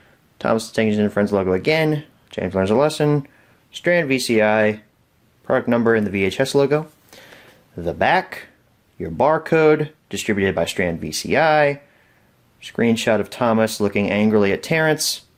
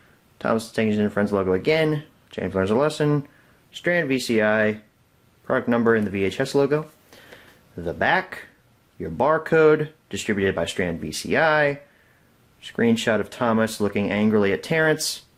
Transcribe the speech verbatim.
Thomas Tank Engine Friends logo again. James learns a lesson. Strand V C I. Product number and the V H S logo. The back. Your barcode. Distributed by Strand V C I. Screenshot of Thomas looking angrily at Terrence.